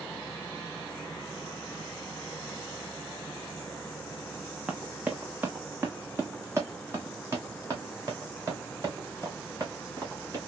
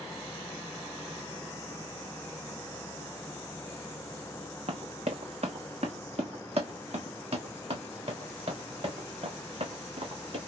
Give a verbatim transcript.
(no speech)